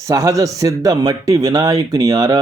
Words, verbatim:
సహజ సిద్ధ మట్టి వినాయకుని ఆరా